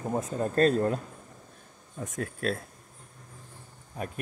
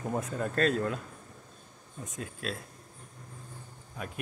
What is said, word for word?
cómo hacer aquello, ¿verdad? Así es que aquí